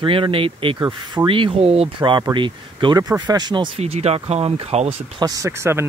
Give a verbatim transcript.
three hundred eight acre freehold property. Go to professionals fiji dot com, call us at plus six seven